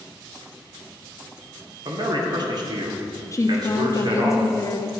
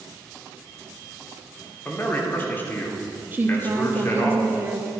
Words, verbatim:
A Merry Christmas to you, and Scrooge set off.